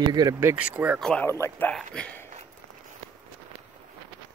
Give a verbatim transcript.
You get a big square cloud like that.